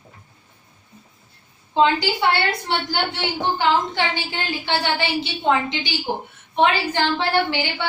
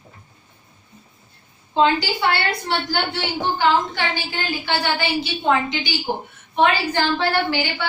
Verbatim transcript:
Quantifiers मतलब जो इनको काउंट करने के लिए लिखा जाता है इनकी क्वांटिटी को। फॉर एग्जाम्पल अब मेरे पास